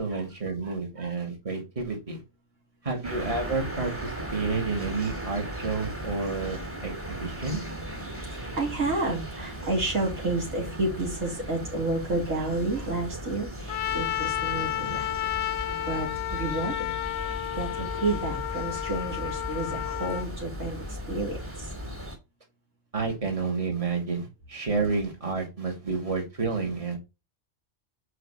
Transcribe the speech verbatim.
influence your mood and creativity. Have you ever participated in any art show or exhibition? I have. I showcased a few pieces at a local gallery last year. It was nerve but rewarding. Getting feedback from strangers was a whole different experience. I can only imagine sharing art must be more thrilling and